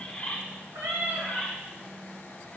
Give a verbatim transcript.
(no speech)